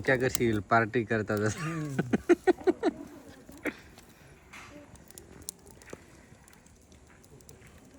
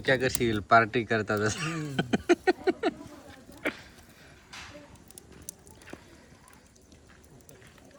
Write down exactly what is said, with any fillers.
क्या करशील पार्टी करतात